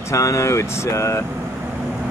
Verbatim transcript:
Tano, it's uh,